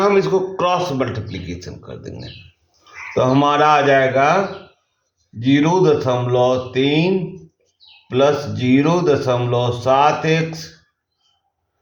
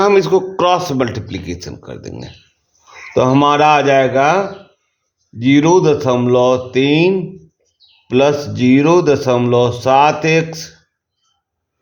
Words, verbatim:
हम इसको cross multiplication कर देंगे तो हमारा आ जाएगा जीरो दशमलव तीन प्लस जीरो दशमलव सात एक्स